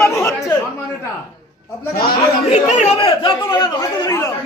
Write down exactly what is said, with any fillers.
হচ্ছে সম্মান এটা আপনাকে হবে যত বড় হাতে ধরে